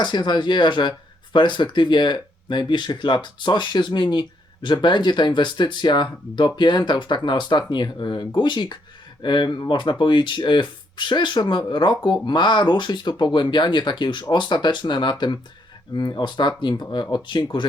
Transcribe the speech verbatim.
jest nadzieja, że w perspektywie najbliższych lat coś się zmieni, że będzie ta inwestycja dopięta już tak na ostatni guzik. Można powiedzieć, w przyszłym roku ma ruszyć to pogłębianie takie już ostateczne na tym ostatnim odcinku